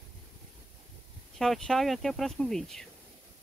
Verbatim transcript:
Tchau, tchau e até o próximo vídeo.